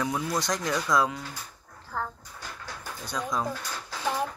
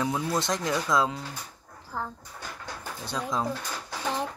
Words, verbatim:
Em muốn mua sách nữa không? Không. Tại sao không?